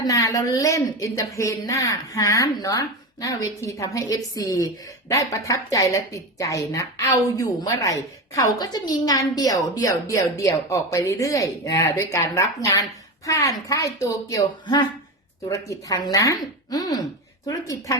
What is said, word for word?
นาเราเล่นเอนเตอร์เทนหน้าห้านเนาะหน้าเวทีทำให้ เอฟ ซี ได้ประทับใจและติดใจนะเอาอยู่เมื่อไหร่เขาก็จะมีงานเดี่ยวเดี่ยวเดี่ยวเดี่ยวออกไปเรื่อยๆอ่าด้วยการรับงานผ่านค่ายโตเกียวฮะธุรกิจทางนั้นอืมธุรกิจทาง